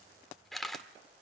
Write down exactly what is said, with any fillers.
(no speech)